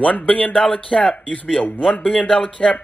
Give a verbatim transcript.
one billion dollar cap used to be a one billion dollar cap.